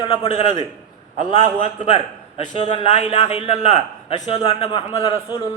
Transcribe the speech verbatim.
சொல்லப்படுகிறது. அல்லாஹு அக்பர், அஷ்ஹது அன் லா இலாஹ இல்லல்லாஹ், அஷ்ஹது அன்ன முஹம்மது ரசூலுல்லாஹ்.